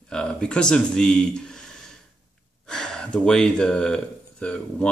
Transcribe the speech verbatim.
uh, because of the the way the the one